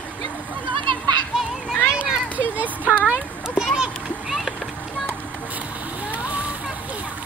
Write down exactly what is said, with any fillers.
I'm up to this time. Okay. Hey, no. No, that's enough.